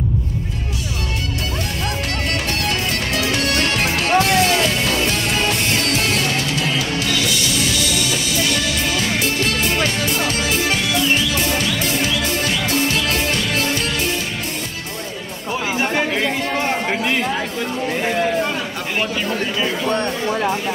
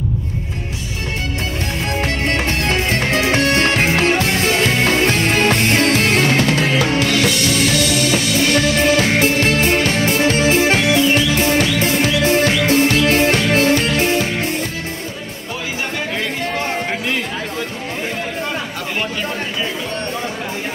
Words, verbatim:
Denis,